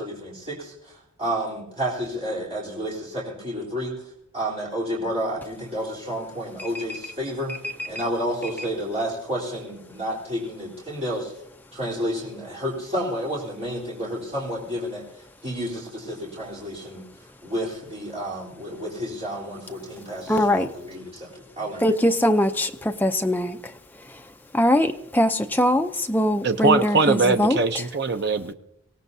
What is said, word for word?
twenty-three and six um, passage as it relates to Second Peter three um, that O J brought out. I do think that was a strong point in O J's favor. And I would also say the last question, not taking the Tyndale's translation, hurt somewhat. It wasn't the main thing, but hurt somewhat given that he used a specific translation with the um, with, with his John one fourteen passage. All right. Thank you so much, Professor Mack. All right, Pastor Charles will point, point of advocation. Point of advocation.